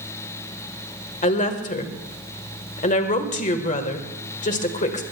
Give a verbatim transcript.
I left her, and I wrote to your brother just a quick